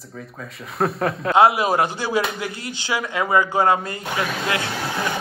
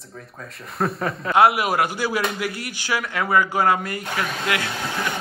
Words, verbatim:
That's a great question. Allora, today we are in the kitchen and we are gonna make the